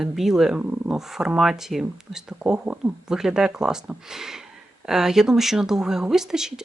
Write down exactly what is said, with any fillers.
біле в форматі ось такого. Ну, виглядає класно. Я думаю, що надовго його вистачить,